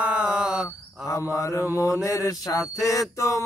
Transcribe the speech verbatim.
আমার মনের সাথে তোমার